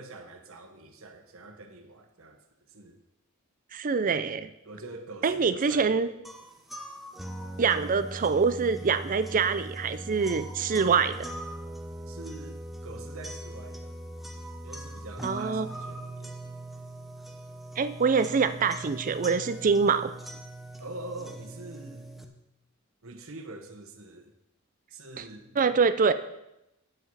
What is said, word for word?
想来找你，想想要跟你玩这样子，是是哎、欸，我觉得都是。哎、欸，你之前养的宠物是养在家里还是室外的？是狗是在室外的，因为是比较大型犬。哎、欸，我也是养大型犬，我的是金毛。哦哦哦，你是 retriever 是不是？是。对对对。